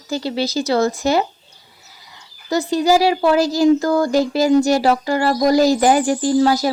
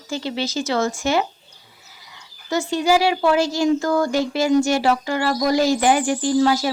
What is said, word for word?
থেকে বেশি চলছে। তো সিজারের পরে কিন্তু দেখবেন যে ডক্টররা বলেই দেয় যে তিন মাসের